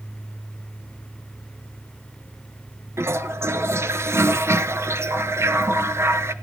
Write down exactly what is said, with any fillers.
(no speech)